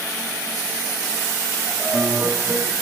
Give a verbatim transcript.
(no speech)